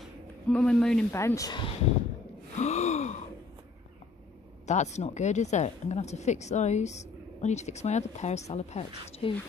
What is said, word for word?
I'm on my mooning bench. That's not good, is it? I'm gonna have to fix those. I need to fix my other pair of salopettes too.